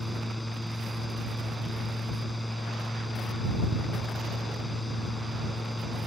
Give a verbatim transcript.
(no speech)